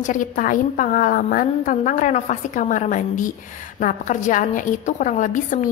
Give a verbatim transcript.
ceritain pengalaman tentang renovasi kamar mandi. Nah, pekerjaannya itu kurang lebih seminggu